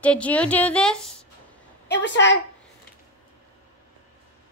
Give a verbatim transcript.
Did you do this? It was her.